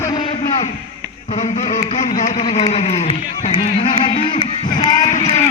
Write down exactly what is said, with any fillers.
परंतु एकच धाव त्याने घ्यावी लागेल.